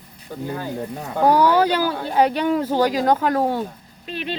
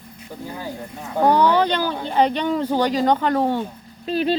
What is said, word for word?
ต้นไม้อ๋อยังยังสวยอยู่เนาะค่ะลุงปีที่